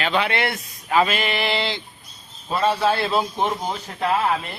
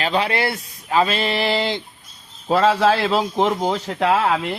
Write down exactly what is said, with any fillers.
average আমি করা যায় এবং করব সেটা আমি